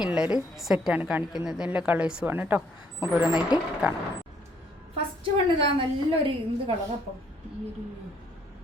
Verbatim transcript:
ഉള്ളൊരു സെറ്റാണ് കാണിക്കുന്നത്. നല്ല കളേഴ്സുമാണ് കേട്ടോ. നമുക്ക് ഓരോന്നായിട്ട് കാണാം. ഫസ്റ്റ് വൺ ഇതാ നല്ലൊരു എന്ത് കളറാണ് അപ്പം ഈ ഒരു